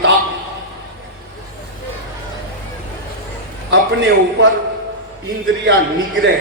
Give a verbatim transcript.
अपने ऊपर इंद्रियां निग्रह